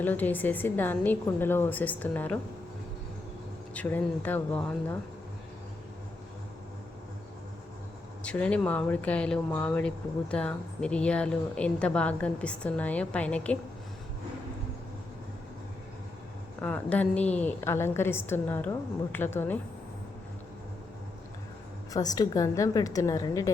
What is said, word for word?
కుండలో చేసేసి దాన్ని కుండలో పోసేస్తున్నారు. చూడండి ఎంత బాగుందో. చూడండి మామిడికాయలు, మామిడి పూత, మిరియాలు ఎంత బాగా కనిపిస్తున్నాయో పైనకి. దాన్ని అలంకరిస్తున్నారు బొట్లతోని. ఫస్ట్ గంధం పెడుతున్నారండి.